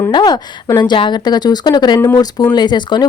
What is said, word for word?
మనం జాగ్రత్తగా చూసుకొని ఒక రెండు మూడు స్పూన్లు వేసేసుకొని